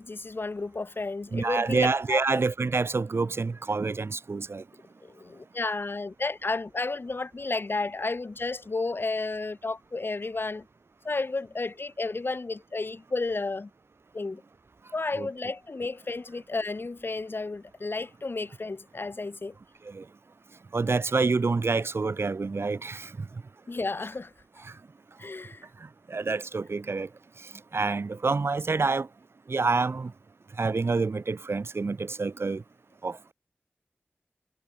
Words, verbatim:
this is one group of friends. It would Yeah, be there like, are there are different types of groups in college and schools, right? yeah, that I, I would not be like that. I would just go uh, talk to everyone. So I would uh, treat everyone with a equal uh, thing. So I would Okay. like to make friends with uh, new friends. I would like to make friends, as I say. Okay. Oh, that's why you don't like solo traveling, right? Yeah. Yeah, that's totally correct. And from my side, I yeah, I am having a limited friends, limited circle of